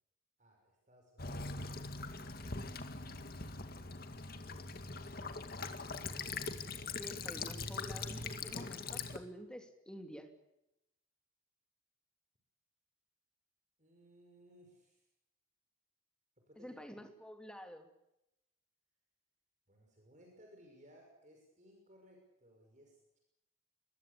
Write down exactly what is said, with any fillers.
Y el país más poblado en este momento actualmente es India. Mm, Es el repíteme, país más poblado. bueno, según esta trivia es incorrecto y es